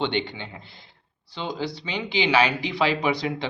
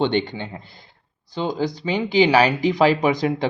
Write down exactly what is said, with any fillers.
को देखने हैं। सो इसमें कि नाइन्टी फाइव परसेंट तक